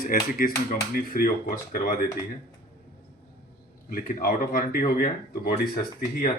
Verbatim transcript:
ऐसे केस में company free of cost करवा देती है, लेकिन आउट ऑफ वारंटी हो गया है तो बॉडी सस्ती ही आती है।